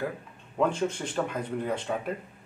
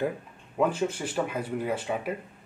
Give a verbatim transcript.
Once your system has been restarted,